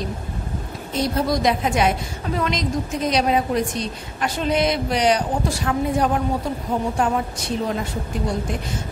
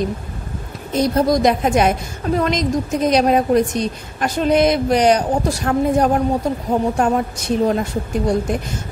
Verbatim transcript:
এইভাবেও দেখা যায়। আমি অনেক দূর থেকে ক্যামেরা করেছি, আসলে অত সামনে যাওয়ার মতন ক্ষমতা আমার ছিল না সত্যি বলতে।